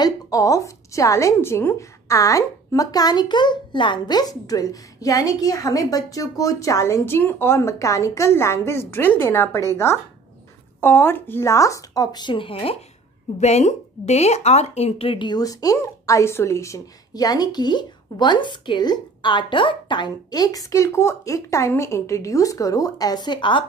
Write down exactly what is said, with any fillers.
help of challenging and mechanical language drill, यानी कि हमें बच्चों को चैलेंजिंग और मैकेनिकल लैंग्वेज ड्रिल देना पड़ेगा। और लास्ट ऑप्शन है when they are introduce in isolation, यानी कि one skill at a time, एक स्किल को एक टाइम में इंट्रोड्यूस करो, ऐसे आप